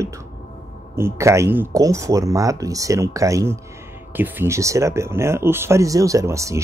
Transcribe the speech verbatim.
um Caim conformado em ser um Caim que finge ser Abel, né? Os fariseus eram assim.